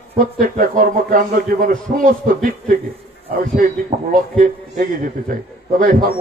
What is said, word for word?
প্রত্যেকটা কর্মকাণ্ড জীবনের সমস্ত দিক থেকে আমি সেই দিক লক্ষ্যে এগিয়ে যেতে চাই। তবে